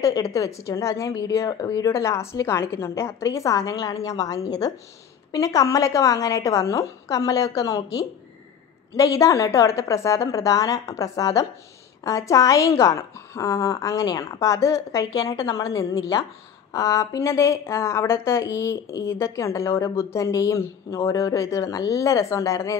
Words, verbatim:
എടുത്ത് വെച്ചിട്ടുണ്ട്. അത് ഞാൻ വീഡിയോ വീഡിയോയുടെ ലാസ്റ്റിൽ കാണിക്കുന്നുണ്ട്. അത്രയും സാധനങ്ങളാണ് ഞാൻ വാങ്ങിയത്. പിന്നെ കമ്മലൊക്കെ വാങ്ങാനായിട്ട് വന്നു. കമ്മലൊക്കെ നോക്കി. ഇതാണ് കേട്ടോ അവിടുത്തെ പ്രസാദം, പ്രധാന പ്രസാദം. ചായയും കാണും, അങ്ങനെയാണ്. അപ്പോൾ അത് കഴിക്കാനായിട്ട് നമ്മൾ നിന്നില്ല. പിന്നെ അതേ അവിടുത്തെ ഈ ഇതൊക്കെ ഉണ്ടല്ലോ, ഓരോ ബുദ്ധൻ്റെയും ഓരോരോ ഇതുകൾ നല്ല രസമുണ്ടായിരുന്നു.